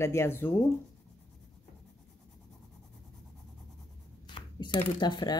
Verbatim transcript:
de azul. Esse azul tá fraco.